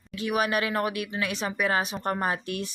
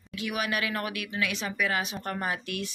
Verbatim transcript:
Naghiwa na rin ako dito ng isang pirasong kamatis.